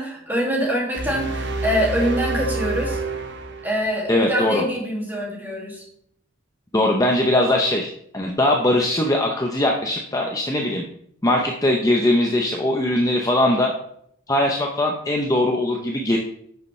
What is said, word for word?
Ölmeden, ölmekten, e, ölümden kaçıyoruz. E, Evet, Ölümden doğru. birbirimizi öldürüyoruz. Doğru. Bence biraz daha şey, hani daha barışçıl ve akılcı yaklaşıp da işte ne bileyim markette girdiğimizde işte o ürünleri falan da paylaşmak falan en doğru olur gibi geliyor.